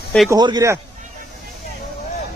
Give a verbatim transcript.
ਇੱਕ ਹੋਰ ਗਿਰਿਆ।